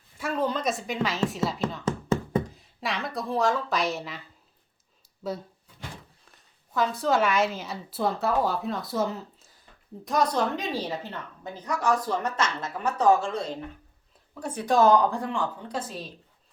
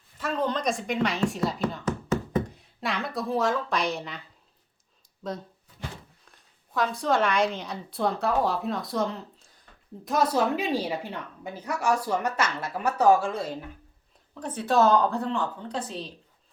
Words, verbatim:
ทั้งรวมมันก็สิเป็นไหมสิละพี่น้องหนามันก็หัวลงไปนะเบิ่งความชั่วร้ายนี่อันสวมก็ออกพี่น้องสวมท่อสวมอยู่นี่แหละพี่น้องบัดนี้เขาเอาสวมมาตั้งแล้วก็มาต่อกันเลยนะมันก็สิต่อออกไปทางนอกมันก็สิ